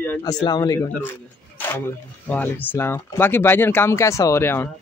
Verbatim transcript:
अस्सलाम वालेकुम। वालेकुम सलाम। बाकी भाईजान काम कैसा हो रहा है?